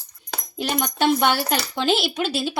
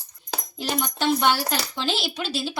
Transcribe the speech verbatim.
ఇలా మొత్తం బాగా కలుపుకొని ఇప్పుడు దీన్ని